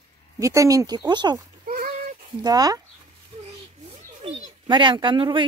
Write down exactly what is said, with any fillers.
Витаминки кушал? Да? Марьянка, ну рви.